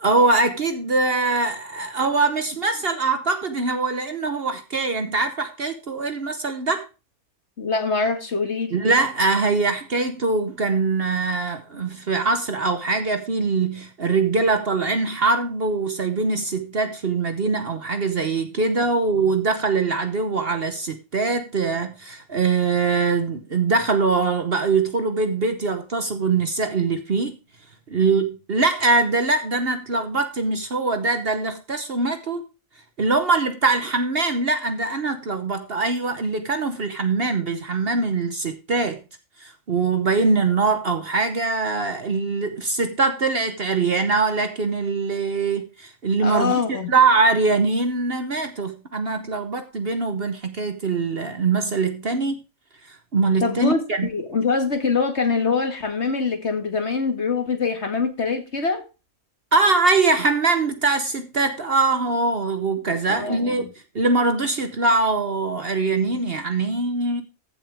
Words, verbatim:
هو اكيد آه، هو مش مثل اعتقد، هو لانه هو حكايه. انت عارفه حكايته ايه المثل ده؟ لا معرفش، قوليلي. لا، هي حكايته كان آه، في عصر او حاجه، في ال- الرجاله طالعين حرب وسايبين الستات في المدينه او حاجه زي كده، ودخل العدو على الستات. آه، آه، دخلوا بقى يدخلوا بيت بيت يغتصبوا النساء اللي فيه. لا ده، لا ده انا اتلخبطت، مش هو ده ده اللي اغتسوا ماتوا، اللي هم اللي بتاع الحمام. لا ده انا اتلخبطت، ايوه اللي كانوا في الحمام، بحمام الستات وبين النار او حاجه. ال- الستات طلعت عريانه، لكن اللي اللي مرضوش اه، يطلعوا عريانين ماتوا. انا اتلخبطت بينه وبين حكايه ال- المثل التاني. امال طب التاني كان. بصي، انت قصدك اللي هو كان اللي هو الحمام اللي كان زمان بيروحوا فيه زي حمام التلات كده؟ اه، اي حمام بتاع الستات، اه هو وكذا، اه اللي اللي ما رضوش يطلعوا عريانين يعني.